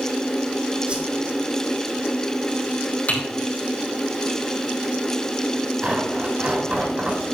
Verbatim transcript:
(no speech)